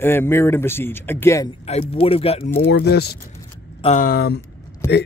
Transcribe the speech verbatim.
and then Mirrodin Besiege. Again, I would have gotten more of this. Um, it,